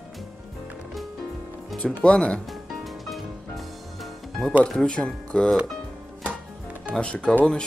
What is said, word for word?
Тюльпаны мы подключим к нашей колоночке